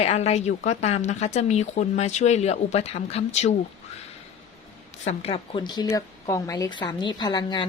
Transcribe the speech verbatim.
อะไรอยู่ก็ตามนะคะจะมีคนมาช่วยเหลืออุปถัมภ์ค้ำชูสำหรับคนที่เลือกกองหมายเลขสามนี้พลังงาน